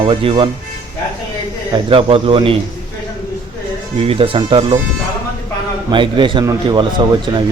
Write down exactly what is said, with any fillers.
నవజీవన్ హైదరాబాద్లోని వివిధ సెంటర్లో మైగ్రేషన్ నుండి వలస వచ్చిన